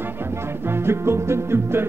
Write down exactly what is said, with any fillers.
Yo contemplo un perro